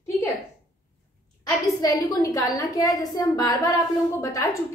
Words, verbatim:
ठीक है। अब इस वैल्यू को निकालना क्या है, जैसे हम बार बार आप लोगों को बता चुके